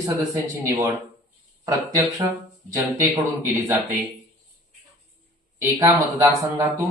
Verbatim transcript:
सदस्यांची निवड प्रत्यक्ष जनतेकडून केली जाते. एका मतदारसंघातून